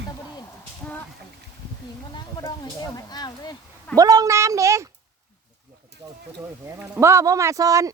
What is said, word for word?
ตะบดินหิงมานั่งมาดองให้เอวให้อ้าวเลยบ่ลงน้ำดิบ่บ่มาซ้อน